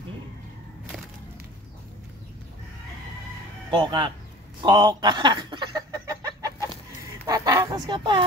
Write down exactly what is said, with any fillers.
Kokak! Kokak! Tatakas ka pa!